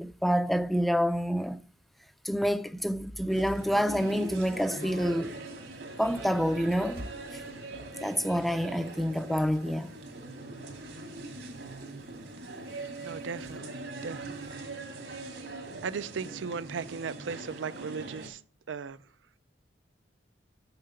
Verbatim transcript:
but that belong to make to, to belong to us. I mean, to make us feel comfortable. You know, that's what I I think about it. Yeah. No, definitely, definitely. I just think too, unpacking that place of like religious uh,